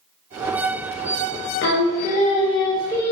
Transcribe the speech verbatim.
(no speech)